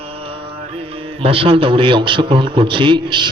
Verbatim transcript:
মশাল দৌড়ে অংশগ্রহণ করছি